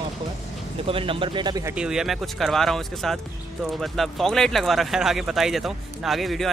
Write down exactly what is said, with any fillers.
आपको मैं देखो, मेरी नंबर प्लेट अभी हटी हुई है, मैं कुछ करवा रहा हूँ इसके साथ, तो मतलब फॉग लाइट लगवा रहा है, आगे बता ही देता हूँ, आगे वीडियो